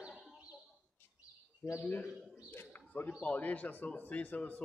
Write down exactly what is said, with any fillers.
E ali? Sou de Paulista, sou, sim, sou, sou